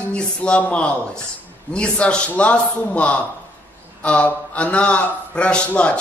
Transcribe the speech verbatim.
не сломалась, не сошла с ума, а она прошла